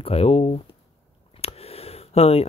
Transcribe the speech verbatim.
가요. 아,